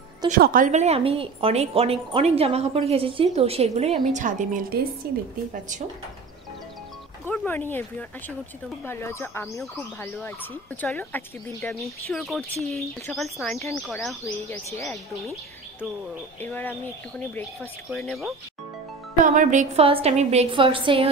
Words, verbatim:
তো সকালবেলায় আমি অনেক অনেক অনেক জামা কাপড় কেচেছি, তো সেগুলোই আমি ছাদে মেলতে এসেছি, দেখতেই পাচ্ছ। গুড মর্নিং এভরিওয়ান, আশা করছি তুমি ভালো আছো, আমিও খুব ভালো আছি। তো চলো আজকের দিনটা আমি শুরু করছি। সকাল স্নান টান করা হয়ে গেছে একদমই, তো এবার আমি একটুখানি ব্রেকফাস্ট করে নেব। তো আমার ব্রেকফাস্ট আমি ব্রেকফাস্টে